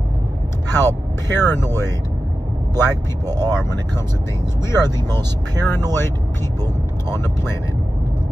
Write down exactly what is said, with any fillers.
how paranoid black people are when it comes to things. We are the most paranoid people on the planet.